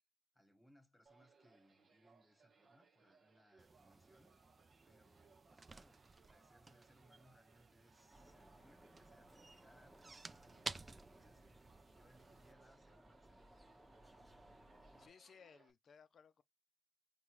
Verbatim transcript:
algunas personas que viven de esa forma por alguna condición, pero pues claro, la esencia del ser humano realmente es sentir, desear felicidad, y entonces yo elegiría la segunda opción. Sí, sí, el- estoy de acuerdo